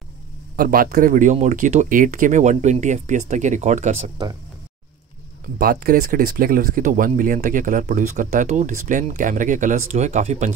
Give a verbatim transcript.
और बात करें वीडियो मोड की तो एट के में one twenty F P S तक ये रिकॉर्ड कर सकता है। बात करें इसके डिस्प्ले कलर्स की तो वन मिलियन तक ये कलर प्रोड्यूस करता है, तो डिस्प्ले एंड कैमरा के कलर्स जो है काफ़ी